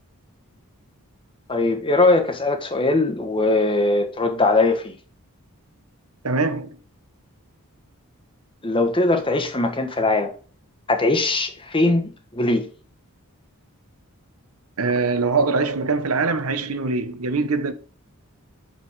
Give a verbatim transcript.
طيب ايه رأيك اسألك سؤال وترد عليا فيه؟ تمام. لو تقدر تعيش في مكان في العالم، هتعيش فين وليه؟ آه لو هقدر أعيش في مكان في العالم هعيش فين وليه؟ جميل جدا.